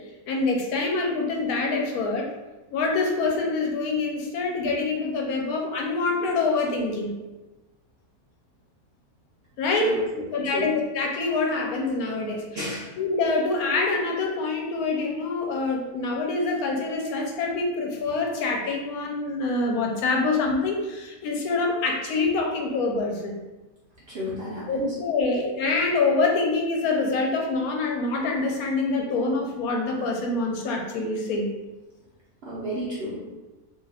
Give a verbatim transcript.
And next time I'll put in that effort. What this person is doing instead, getting into the web of unwanted overthinking. Right? So that is exactly what happens nowadays. And, uh, to add another point to it, you know, uh, nowadays the culture is such that we prefer chatting on uh, WhatsApp or something instead of actually talking to a person. True, that happens. Okay, and overthinking is a result of non not understanding the tone of what the person wants to actually say. Uh, very true.